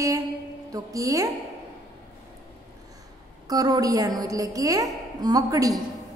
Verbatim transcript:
तो के करोड़ियानो एटले के मकड़ी।